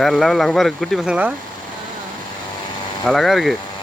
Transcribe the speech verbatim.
வேறு லெவல். அங்கே பாரு குட்டி பசங்களா, அழகாக இருக்குது.